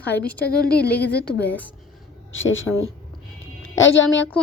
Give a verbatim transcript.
Five star জলদি লেগে যেত, ব্যাস শেষ। আমি এই যে আমি এখন